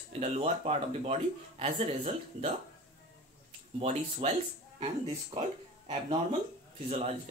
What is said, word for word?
in the lower part of the body. As a result, the body swells, and this is called abnormal physiological